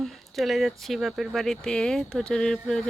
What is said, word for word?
চলে যাচ্ছি বাপের বাড়িতে, তো জরুরি প্রয়োজন